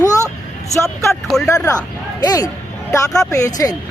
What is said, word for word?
পুরো job card হোল্ডাররা এই টাকা পেয়েছেন।